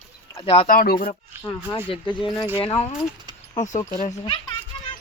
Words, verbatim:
જાતા હું ડોગરા. હા હા જગ્ગ જોઈને જઈને આવું શું કરે છે.